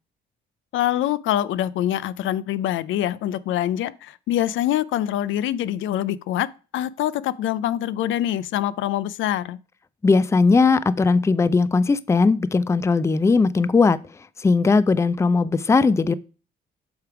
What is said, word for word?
Lalu kalau udah punya aturan pribadi ya untuk belanja, biasanya kontrol diri jadi jauh lebih kuat atau tetap gampang tergoda nih sama promo besar? Biasanya, aturan pribadi yang konsisten bikin kontrol diri makin kuat, sehingga godaan promo besar jadi